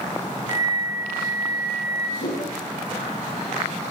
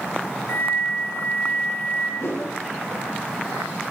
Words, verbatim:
(no speech)